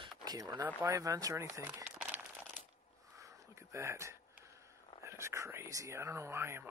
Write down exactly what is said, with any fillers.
Okay, we're not by events or anything. Look at that. That is crazy. I don't know why I'm